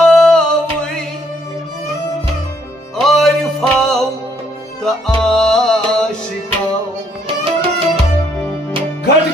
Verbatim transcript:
عارفاو تا آشقاو